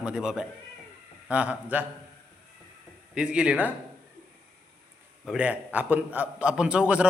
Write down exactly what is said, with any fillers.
मध्ये बाब्या. हां हां जा, तीच गेली ना बाबड्या. आपण आपण चौघच राहू.